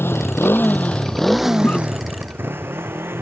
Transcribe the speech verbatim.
(no speech)